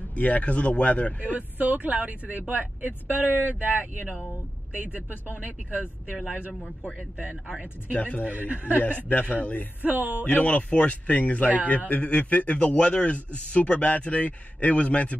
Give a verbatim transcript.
Yeah, because of the weather. It was so cloudy today, but it's better that, you know, they did postpone it because their lives are more important than our entertainment. Definitely, yes, definitely. So you don't want to force things like yeah. if if if, if the weather is super bad today, it was meant to be.